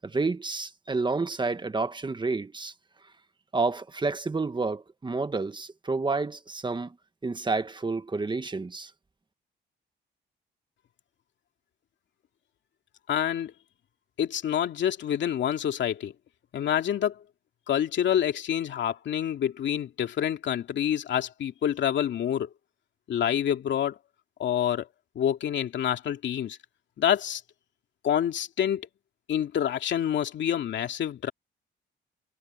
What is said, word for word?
rates alongside adoption rates of flexible work models provides some insightful correlations. And it's not just within one society. Imagine the cultural exchange happening between different countries as people travel more, live abroad, or work in international teams. That's constant interaction must be a massive